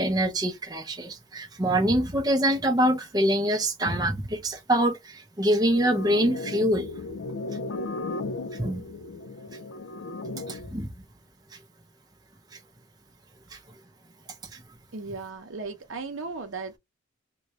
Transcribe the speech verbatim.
energy crashes. Morning food isn't about filling your stomach, it's about giving your brain fuel. Yeah, like I know that